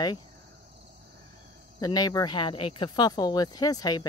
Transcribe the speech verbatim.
The neighbor had a kerfuffle with his hay bale.